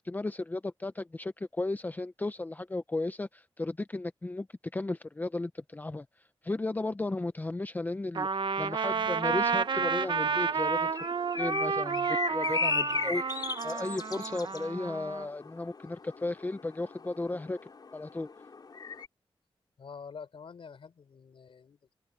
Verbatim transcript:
تمارس الرياضة بتاعتك بشكل كويس عشان توصل لحاجة كويسة ترضيك انك ممكن تكمل في الرياضة اللي انت بتلعبها. في رياضة برضه انا متهمشها، لان ال- لما حد مارسها بتبقى بعيد عن البيت، زي رياضة ركوب الخيل مثلا. البيت بيبقى بعيد عن البيت قوي، فأي فرصة بلاقيها ان انا ممكن اركب فيها خيل باجي واخد بعض ورايح راكب على طول. اه لا كمان يعني حته ان انت